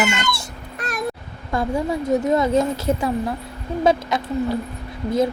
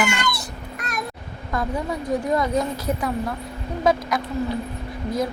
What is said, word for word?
মাছ। পাবদা মাছ যদিও আগে আমি খেতাম না, বাট এখন বিয়ের